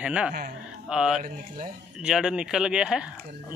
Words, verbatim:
है ना, जड़ निकला है, जड़ निकल गया है।